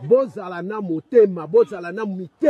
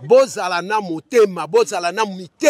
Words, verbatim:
bozala na motema bozala na mite